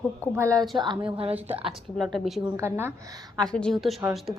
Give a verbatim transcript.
খুব খুব ভালো আছো, আমিও ভালো আছি। তো আজকে ব্লগটা বেশি ঘুরকার না, আজকে যেহেতু সরস্বতী